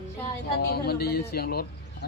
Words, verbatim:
ใช่ถ้าตีถนนมันได้ยินเสียงรถ